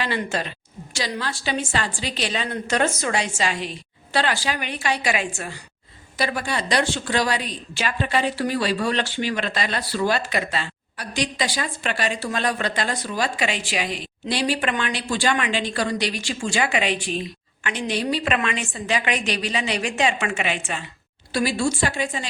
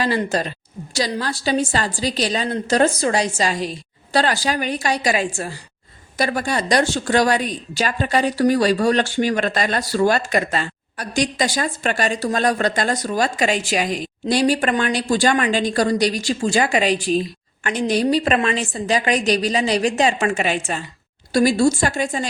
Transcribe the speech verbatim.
त्यानंतर जन्माष्टमी साजरी केल्यानंतरच सोडायचं आहे. तर अशा वेळी काय करायचं? तर बघा, दर शुक्रवारी ज्या प्रकारे तुम्ही वैभवलक्ष्मी व्रताला सुरुवात करता, अगदी तशाच प्रकारे तुम्हाला व्रताला सुरुवात करायची आहे. नेहमीप्रमाणे पूजा मांडणी करून देवीची पूजा करायची आणि नेहमीप्रमाणे संध्याकाळी देवीला नैवेद्य अर्पण करायचा. तुम्ही दूध साखरेचा